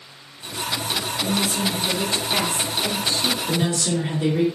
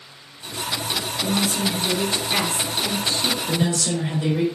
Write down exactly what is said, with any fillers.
No sooner had they reached